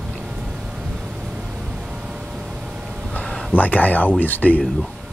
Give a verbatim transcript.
like I always do.